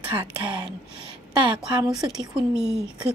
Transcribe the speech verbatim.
ขาดแคลนแต่ความรู้สึกที่คุณมีคือ